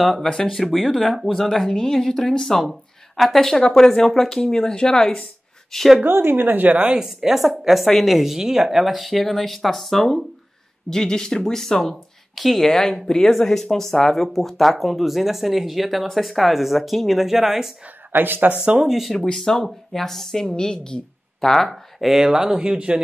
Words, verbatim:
vai sendo distribuído, né, usando as linhas de transmissão, até chegar, por exemplo, aqui em Minas Gerais. Chegando em Minas Gerais, essa, essa energia ela chega na estação de distribuição, que é a empresa responsável por estar conduzindo essa energia até nossas casas. Aqui em Minas Gerais, a estação de distribuição é a CEMIG, tá? É, lá no Rio de Janeiro,